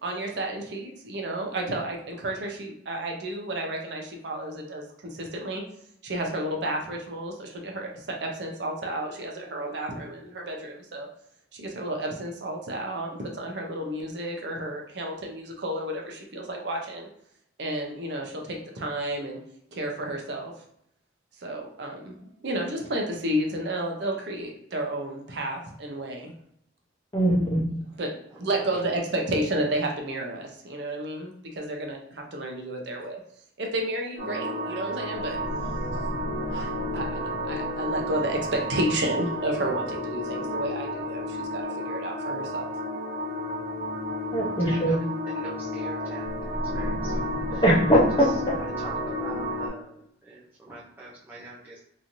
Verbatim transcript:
on your satin sheets, you know, I tell, I encourage her, she, I, I do what I recognize she follows and does consistently. She has her little bath rituals, so she'll get her Epsom salts out. She has her own bathroom in her bedroom, so she gets her little Epsom salts out and puts on her little music or her Hamilton musical or whatever she feels like watching. And, you know, she'll take the time and care for herself. So, um, you know, just plant the seeds and they'll, they'll create their own path and way. Mm-hmm. But let go of the expectation that they have to mirror us, you know what I mean? Because they're going to have to learn to do it their way. If they mirror you, great, you know what I'm saying? But I, I, I let go of the expectation of her wanting to do things the way I do them. She's got to figure it out for herself. And no, and no scare tactics, right? So I just want to talk about, uh, for my, my youngest,